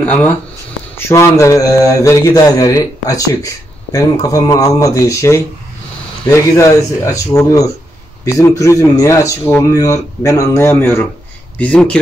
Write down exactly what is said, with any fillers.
Ama şu anda e, vergi daireleri açık. Benim kafamın almadığı şey, vergi dairesi açık oluyor. Bizim turizm niye açık olmuyor? Ben anlayamıyorum. Bizim